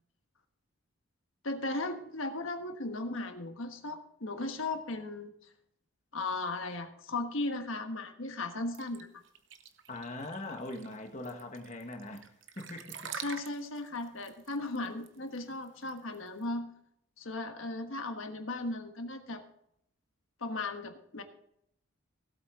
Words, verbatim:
แต่แต่ถ้าแต่พูดถ้าพูดถึงน้องหมาหนูก็ชอบหนูก็ชอบเป็นเอ่ออะไรอะคอกี้นะคะหมาที่ขาสั้นๆนะคะอ่าโอ้ยไม้ตัวราคาแพงๆน่ะนะใช่ใช่ใช่ค่ะแต่ถ้าน้องหมาน่าจะชอบชอบพันธุ์นั้นเพราะส่วนว่าเออถ้าเอาไว้ในบ้านมันก็น่าจะประมาณกับแมว